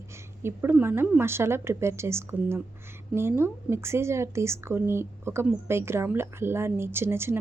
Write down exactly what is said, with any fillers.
ఇప్పుడు మనం మసాలా ప్రిపేర్ చేసుకుందాం. నేను మిక్సీ జార్ తీసుకొని ఒక ముప్పై గ్రాముల అల్లాన్ని చిన్న చిన్న